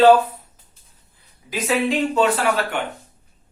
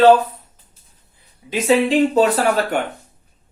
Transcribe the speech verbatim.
of descending portion of the curve.